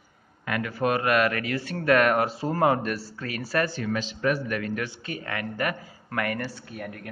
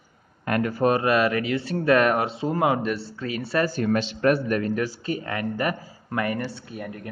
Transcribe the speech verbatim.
And for uh, reducing the or zoom out the screens, as you must press the Windows key and the minus key, and you can